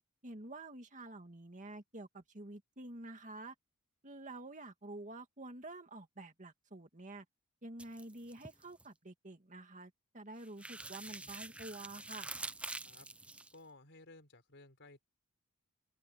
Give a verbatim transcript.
เห็นว่าวิชาเหล่านี้เนี่ยเกี่ยวกับชีวิตจริงนะคะแล้วอยากรู้ว่าควรเริ่มออกแบบหลักสูตรเนี่ยยังไงดีให้เข้ากับเด็กๆนะคะจะได้รู้สึกว่ามันใกล้ตัวค่ะครับก็ให้เริ่มจากเรื่องใกล้